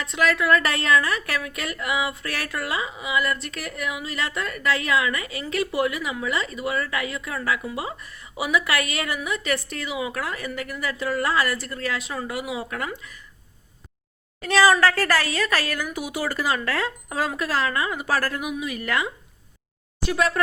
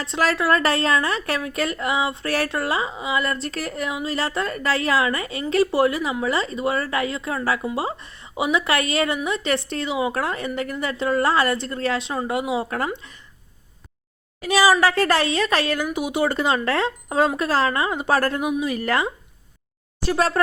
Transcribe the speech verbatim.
നാച്ചുറലായിട്ടുള്ള dye ആണ്, chemical free ആയിട്ടുള്ള അലർജിക്ക് ഒന്നും ഇല്ലാത്ത ഡൈ ആണ്. എങ്കിൽ പോലും നമ്മൾ ഇതുപോലെ ഡൈ ഒക്കെ ഉണ്ടാക്കുമ്പോൾ ഒന്ന് കയ്യിലൊന്ന് ടെസ്റ്റ് ചെയ്ത് നോക്കണം, എന്തെങ്കിലും തരത്തിലുള്ള അലർജിക് റിയാക്ഷൻ ഉണ്ടോ എന്ന് നോക്കണം. ഇനി ആ ഉണ്ടാക്കിയ ഡൈ കയ്യിലൊന്ന് തൂത്ത് കൊടുക്കുന്നുണ്ട്. അപ്പോൾ നമുക്ക് കാണാം അത് പടരുന്നൊന്നുമില്ല. Tissue paper